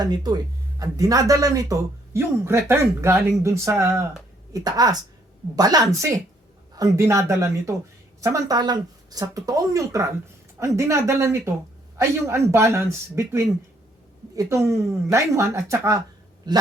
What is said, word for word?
nito eh. Ang dinadala nito, yung return galing dun sa itaas. Balanse ang dinadala nito. Samantalang sa totoong neutral, ang dinadala nito ay yung unbalance between itong line one at saka